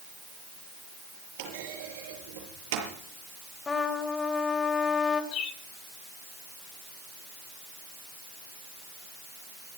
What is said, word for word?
(no speech)